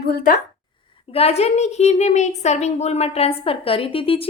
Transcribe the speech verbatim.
ભૂલતા. ગાજરની ખીરને મેં એક સર્વિંગ બોલમાં ટ્રાન્સફર કરી દીધી છે.